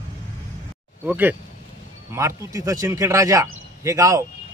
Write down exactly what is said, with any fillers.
Okay. मारतुतीचं Shindkhed राजा हे गाव